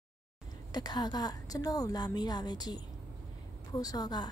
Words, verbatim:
တခါကကျွန်တော်လာမေးတာပဲကြည့်ဖိုးစောက